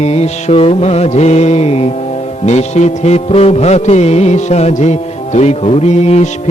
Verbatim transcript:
সমাজে নিশীথে প্রভাতে সাজে তুই ঘুরিস।